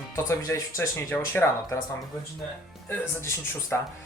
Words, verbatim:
To, co widziałeś wcześniej, działo się rano. Teraz mamy godzinę za dziesięć szósta.